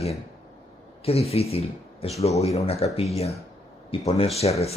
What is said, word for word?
Qué difícil es luego ir a una capilla y ponerse a rezar